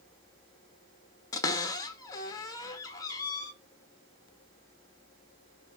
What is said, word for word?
(no speech)